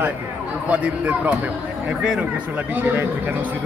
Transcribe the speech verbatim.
Un po' di, del proprio. È vero che sulla bici elettrica non si